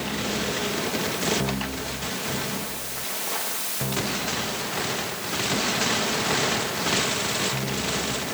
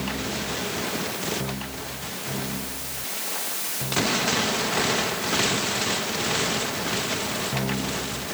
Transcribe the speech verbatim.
(no speech)